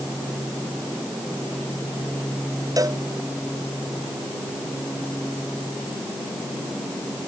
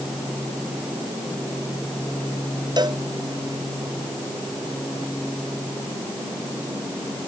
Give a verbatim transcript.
(no speech)